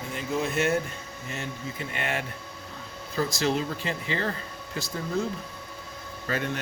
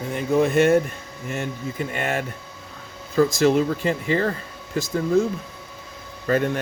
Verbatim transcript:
And then go ahead and you can add throat seal lubricant here, piston lube, right in that